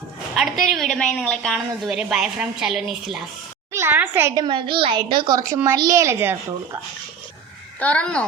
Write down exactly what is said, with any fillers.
അടുത്തൊരു വീഡിയോയുമായി നിങ്ങളെ കാണുന്നത് വരെ ബൈ ഫ്രം ചലോനിസ് ലാസ്. ലാസ്റ്റ് ആയിട്ട് മുകളിലായിട്ട് കുറച്ച് മല്ലിയില ചേർത്ത് കൊടുക്കാം. തുറന്നു